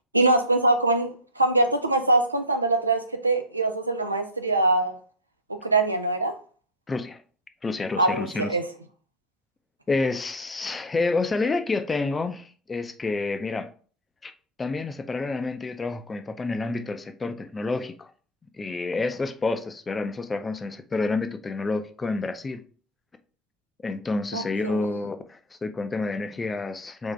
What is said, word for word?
¿Y no has pensado cómo en cambiarte? Tú me estabas contando la otra vez que te ibas a hacer una maestría ucraniana, ¿no era? Rusia, Rusia, Rusia, Ah, Rusia, Rusia, Rusia. eso. Es, eh, o sea, la idea que yo tengo es que, mira, también este, paralelamente yo trabajo con mi papá en el ámbito del sector tecnológico. Y esto es post, esto es verdad, nosotros trabajamos en el sector del ámbito tecnológico en Brasil. Entonces, eh, Ok. yo estoy con tema de energías no